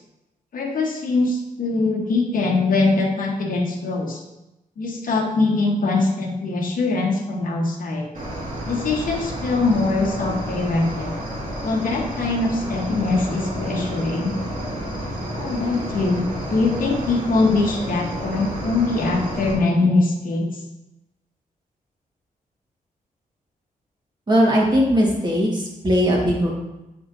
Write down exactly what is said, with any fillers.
Purpose seems to deepen when the confidence grows. You stop needing constant reassurance from outside. Decisions feel more self directed. Well, that kind of steadiness is reassuring. How about you? Do you think people reach that point only after many mistakes? Well, I think mistakes play a big